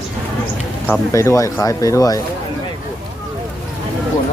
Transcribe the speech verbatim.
ทำไปด้วยขายไปด้วย